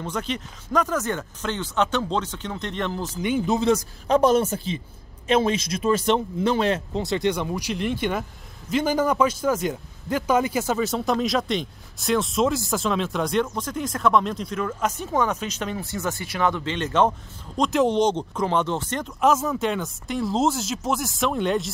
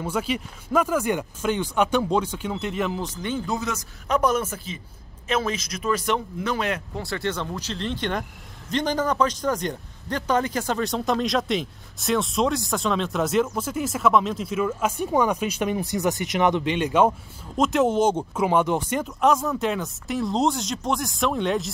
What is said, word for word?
Temos aqui na traseira freios a tambor, isso aqui não teríamos nem dúvidas. A balança aqui é um eixo de torção, não é com certeza multilink, né? Vindo ainda na parte traseira, detalhe que essa versão também já tem sensores de estacionamento traseiro, você tem esse acabamento inferior, assim como lá na frente também num cinza acetinado bem legal, o teu logo cromado ao centro, as lanternas tem luzes de posição em L E D